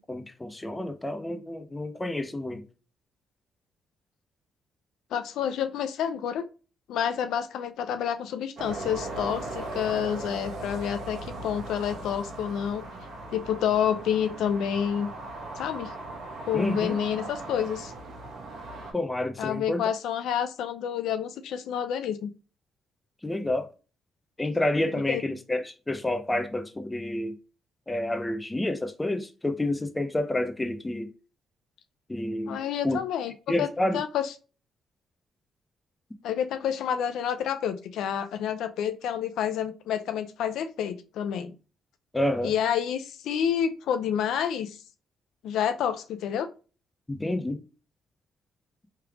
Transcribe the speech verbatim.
como que funciona, tal, não, não, não conheço muito. Toxicologia eu comecei agora, mas é basicamente para trabalhar com substâncias tóxicas, é, para ver até que ponto ela é tóxica ou não. Tipo doping também, sabe? O Uhum. veneno, essas coisas. Pô, uma área de Para extrema ver quais importância. são a reação do, de alguma substância no organismo. Que legal. Entraria também Porque aqueles testes que o pessoal faz para descobrir é, alergia, essas coisas, que eu fiz esses tempos atrás, aquele que, que aí eu o também. Porque tem sabe? uma coisa, aí tem uma coisa chamada janela terapêutica, que é a a janela terapêutica é onde faz, o medicamento faz efeito também. E Aham, aí, se for demais, já é tóxico, entendeu? entendi.